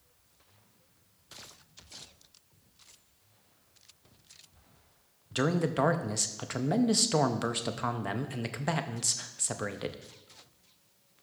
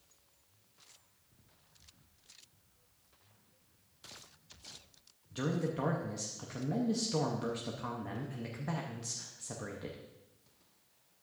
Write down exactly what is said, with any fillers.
During the darkness, a tremendous storm burst upon them, and the combatants separated.